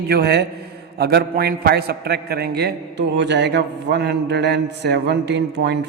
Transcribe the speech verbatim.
जो है अगर पॉइंट फाइव सब्ट्रैक्ट करेंगे तो हो जाएगा वन हंड्रेड सेवनटीन पॉइंट